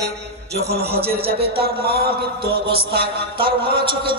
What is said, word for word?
যখন হজের যাবে তার মা বৃদ্ধ অবস্থায়, তার মা চোখে